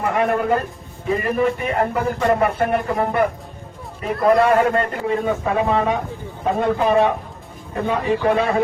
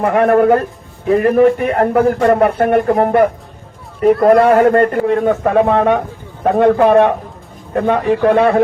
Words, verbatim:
മഹാനവറുകൾ എഴുന്നൂറ്റി അൻപതിൽ പരം വർഷങ്ങൾക്ക് മുമ്പ് ഈ കോലാഹലമേട്ടിൽ വരുന്ന സ്ഥലമാണ് തങ്ങൾപ്പാറ എന്ന ഈ കോലാഹല